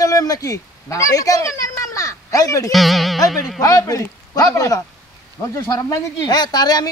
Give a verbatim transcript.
এলম নাকি না এই কারণের মামলা এই বেডি এই বেডি এই বেডি কথা বল না বলছো শরম লাগে কি হ্যাঁ তারে আমি